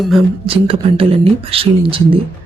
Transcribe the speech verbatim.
సింహం జింక పంటలన్నీ పరిశీలించింది.